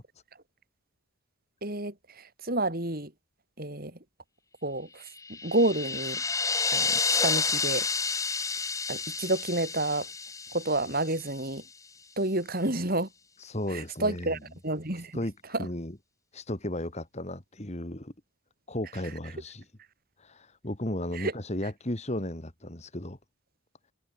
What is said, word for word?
ですか。えーつまり、えーこう、ゴールに、あの、下向きで、あの一度決めたことは曲げずに、という感じのそうですストイックなね。感じの人生ストイッですか。クにしとけばよかったなっていう後悔もあるし、僕もあの昔は野球少年だったんですけど、